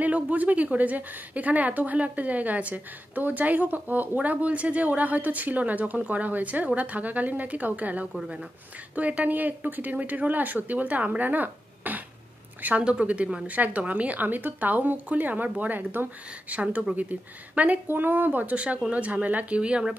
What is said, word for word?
লোক বুঝবে কি করে যে এখানে এত ভালো একটা জায়গা আছে। তো যাই হোক, ওরা বলছে যে ওরা হয়তো ছিল না যখন করা হয়েছে, ওরা থাকাকালীন নাকি কাউকে অ্যালাউ করবে না। তো এটা নিয়ে একটু খিটিরমিটির হলো। আর সত্যি বলতে আমরা না শান্ত প্রকৃতির মানুষ একদম। আমি আমি তো তাও মুখ খুলি, আমার বর একদম শান্ত প্রকৃতির, মানে কোনো বচসা কোনো ঝামেলা কেউই আমরা